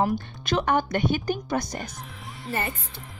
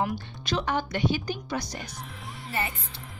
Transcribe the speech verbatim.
throughout the heating process. Next,